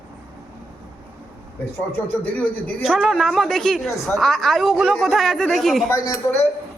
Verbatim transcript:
চলো নামো দেখি আয়ুগুলো কোথায় আছে দেখি।